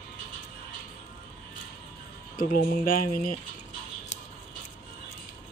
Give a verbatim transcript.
ตกลงมึงได้ไหมเนี่ย